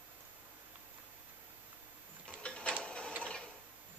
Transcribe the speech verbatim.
(no speech)